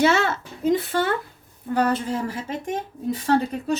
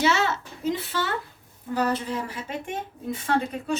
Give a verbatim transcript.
Il y a une fin, on va, je vais me répéter, une fin de quelque